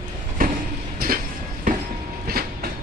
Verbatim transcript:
(no speech)